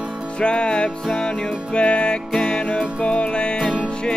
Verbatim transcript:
stripes on your back and a ball and chain.